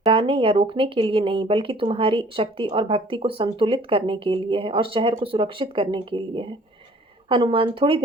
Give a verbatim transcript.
हराने या रोकने के लिए नहीं, बल्कि तुम्हारी शक्ति और भक्ति को संतुलित करने के लिए है और शहर को सुरक्षित करने के लिए है। हनुमान थोड़ी